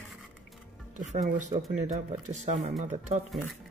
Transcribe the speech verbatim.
The friend was to open it up, but just how my mother taught me.